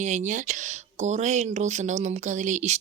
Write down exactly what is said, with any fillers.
കഴിഞ്ഞാൽ കുറേ ഇൻട്രോസ് ഉണ്ടാവും. നമുക്കതിൽ ഇഷ്ടം